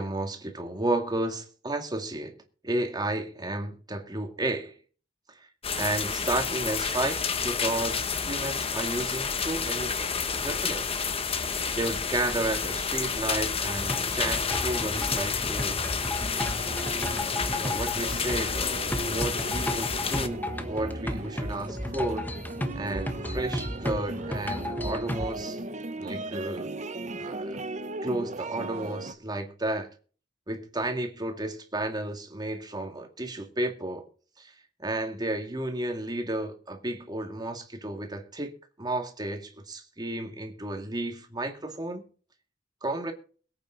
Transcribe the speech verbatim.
Mosquito Workers Associate, A I M W A, and starting a strike because humans are using too many repellents. They would gather at the street lights and attack humans like a, uh, what we say, uh, what we would do, what we should ask for, and fresh blood and Odomos, like uh, uh, close the Odomos like that, with tiny protest banners made from uh, tissue paper, and their union leader, a big old mosquito with a thick mustache, would scream into a leaf microphone, "Comrade!